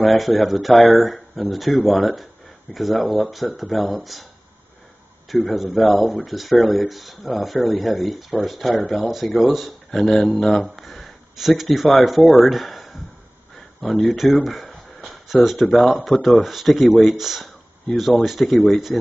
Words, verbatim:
I actually have the tire and the tube on it because that will upset the balance. The tube has a valve which is fairly uh, fairly heavy as far as tire balancing goes. And then uh, sixty-five Ford on YouTube says to put the sticky weights, use only sticky weights in